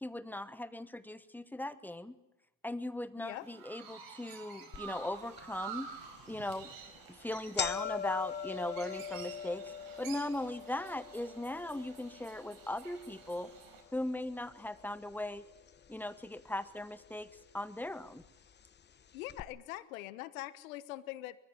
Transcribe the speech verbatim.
he would not have introduced you to that game, and you would not Yep. be able to, you know, overcome, you know, feeling down about, you know, learning from mistakes. But not only that, is now you can share it with other people who may not have found a way, you know, to get past their mistakes on their own. Yeah, exactly. And that's actually something that